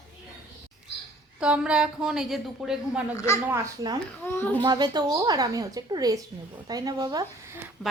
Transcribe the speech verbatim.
তো আমরা এখন এই যে দুপুরে ঘুমানোর জন্য আসলাম, ঘুমাবে তো ও আর আমি হচ্ছে একটু রেস্ট নেব, তাই না বাবা?